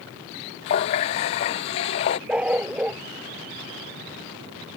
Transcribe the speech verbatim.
(no speech)